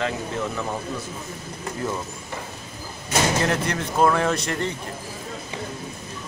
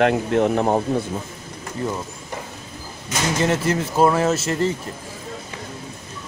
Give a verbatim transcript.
Herhangi bir önlem aldınız mı? Yok. Bizim genetiğimiz kornaya şey değil ki.